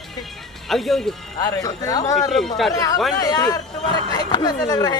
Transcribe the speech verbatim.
अभी जो आ रहे हैं वन टू थ्री। तुम्हारा काहे को कैसे लग रहा है?